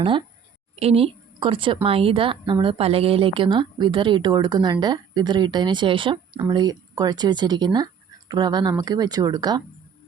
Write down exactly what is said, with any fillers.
ആണ്. ഇനി കുറച്ച് മൈദ നമ്മൾ പലകയിലേക്കൊന്ന് വിതറിയിട്ട് കൊടുക്കുന്നുണ്ട്. വിതറിയിട്ടതിന് ശേഷം നമ്മൾ ഈ കുഴച്ച് വെച്ചിരിക്കുന്ന റവ നമുക്ക് വെച്ച് കൊടുക്കാം.